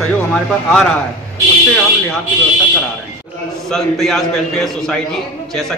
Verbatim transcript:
सहयोग हमारे पास आ रहा है, उससे हम लिहाज की व्यवस्था करा रहे हैं। संत प्रयास वेलफेयर सोसाइटी जैसा